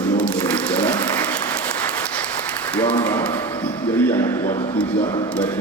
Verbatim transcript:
naomba kwamba yeye anakuwasikiliza